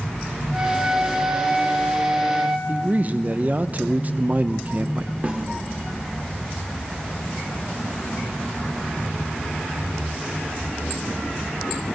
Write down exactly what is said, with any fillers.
He agrees with that. He ought to reach the mining camp.